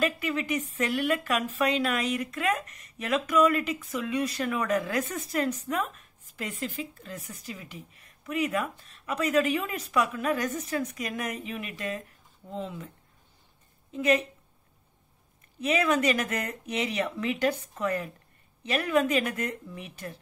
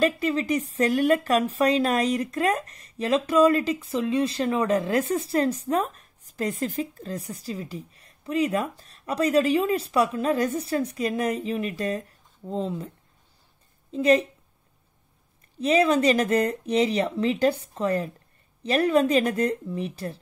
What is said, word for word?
Conductivity செல்லில் confine ஆகிருக்கிற electrolytic சொல்யூஷனோட resistance தான் specific resistivity. புரியுதா? அப்போ இதோட யூனிட்ஸ் பார்க்கணும்னா ரெசிஸ்டன்ஸ்க்கு என்ன யூனிட்டு? ஓம். இங்கே ஏ வந்து என்னது? Area, metre squared. எல் வந்து என்னது? மீட்டர்.